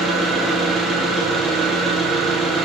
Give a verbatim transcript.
(no speech)